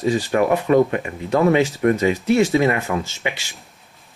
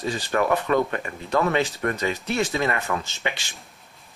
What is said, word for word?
Is het spel afgelopen en wie dan de meeste punten heeft, die is de winnaar van Specs.